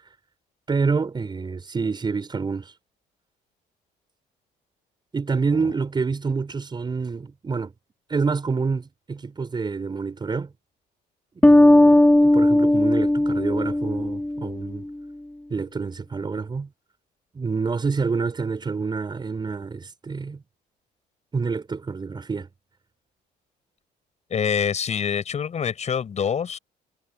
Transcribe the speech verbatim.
pero eh, sí, sí he visto algunos. Y también lo que he visto mucho son, bueno, es más común equipos de, de monitoreo, eh, por ejemplo, como un electrocardiógrafo o un electroencefalógrafo. No sé si alguna vez te han hecho alguna, una, este, una electrocardiografía. Eh, sí, de hecho creo que me he hecho dos.